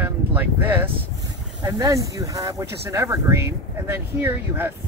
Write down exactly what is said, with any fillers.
like this, and then you have, which is an evergreen, and then here you have